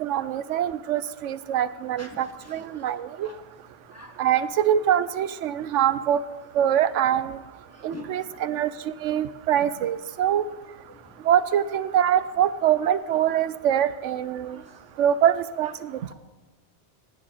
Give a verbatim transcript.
economies and industries like manufacturing, mining, and sudden transition harm worker and increase energy prices. So, what do you think that what government role is there in global responsibility?